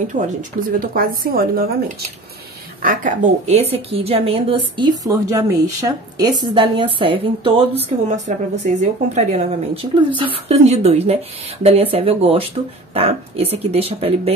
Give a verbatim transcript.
Muito óleo, gente. Inclusive, eu tô quase sem óleo novamente. Acabou esse aqui de amêndoas e flor de ameixa. Esses da linha Seven, todos que eu vou mostrar pra vocês, eu compraria novamente. Inclusive, se forem de dois, né? O da linha Seven eu gosto, tá? Esse aqui deixa a pele bem